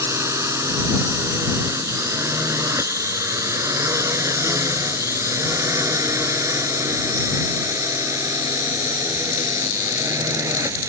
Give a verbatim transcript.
(no speech)